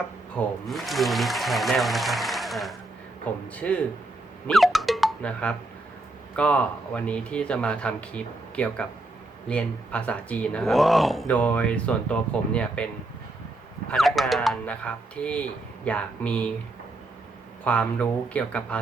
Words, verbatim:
ผมยูนิคแชนแนลนะครับอ่าผมชื่อนิกนะครับก็วันนี้ที่จะมาทำคลิปเกี่ยวกับเรียนภาษาจีนนะครับ wow. โดยส่วนตัวผมเนี่ยเป็นพนักงานนะครับที่อยากมีความรู้เกี่ยวกับภา